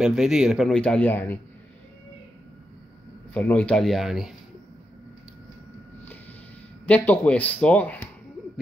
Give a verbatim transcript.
per vedere, per noi italiani, per noi italiani. Detto questo,